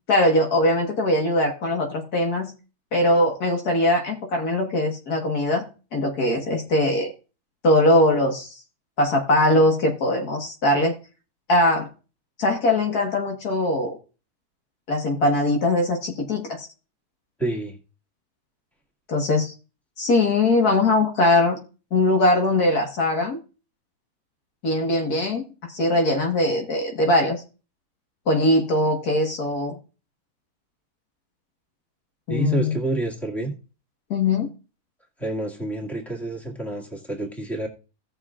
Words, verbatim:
Claro, yo obviamente te voy a ayudar con los otros temas, pero me gustaría enfocarme en lo que es la comida, en lo que es este, todos lo- los pasapalos que podemos darle. Ah, ¿sabes que a él le encanta mucho las empanaditas de esas chiquiticas? Sí. Entonces, sí, vamos a buscar un lugar donde las hagan bien, bien, bien, así rellenas de, de, de varios, pollito, queso. Y sabes que mm, podría estar bien. Ujú. Además, son bien ricas esas empanadas. Hasta yo quisiera.